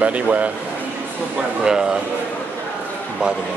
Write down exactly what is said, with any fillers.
Anywhere. Yeah. By the way.